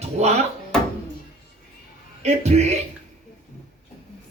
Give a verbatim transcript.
trois, et puis